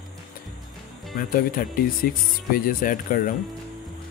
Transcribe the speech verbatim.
मैं तो अभी थर्टी सिक्स पेजेस ऐड कर रहा हूँ।